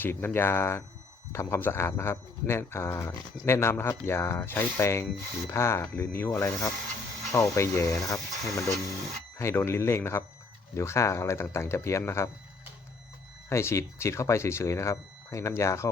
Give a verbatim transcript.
ฉีดน้ำยาทำความสะอาดนะครับแนะแนะนำนะครับอย่าใช้แปรงหรือผ้าหรือนิ้วอะไรนะครับเข้าไปแย่นะครับให้มันโดนให้โดนลิ้นเร่งนะครับเดี๋ยวค่าอะไรต่างๆจะเพี้ยนนะครับให้ฉีดฉีดเข้าไปเฉยๆนะครับให้น้ำยาเข้า